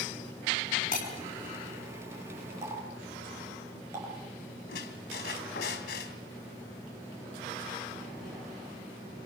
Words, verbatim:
(no speech)